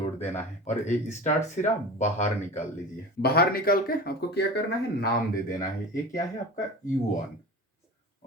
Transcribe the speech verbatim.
जोड़ देना है और एक स्टार्ट सिरा बाहर निकाल लीजिए। बाहर निकाल के आपको क्या करना है, नाम दे देना है। ये क्या है आपका यू वन